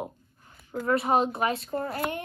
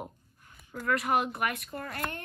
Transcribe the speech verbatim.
Reverse Holo Gliscor A.